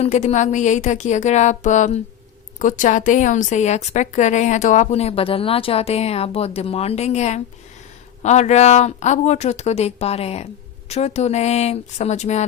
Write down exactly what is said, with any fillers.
उनके दिमाग में यही था कि अगर आप कुछ चाहते हैं उनसे या एक्सपेक्ट कर रहे हैं तो आप उन्हें बदलना चाहते हैं, आप बहुत डिमांडिंग हैं और अब वो ट्रुथ को देख पा रहे हैं। ट्रुथ उन्हें समझ में आ